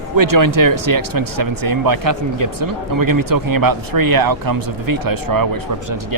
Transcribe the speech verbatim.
We're joined here at C X twenty seventeen by Kathleen Gibson, and we're going to be talking about the three-year outcomes of the V CLOSE trial, which were presented yesterday.